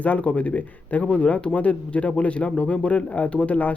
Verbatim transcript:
Result কবে দেবে। দেখো বন্ধুরা, তোমাদের যেটা বলেছিলাম নভেম্বরের তোমাদের লাস্ট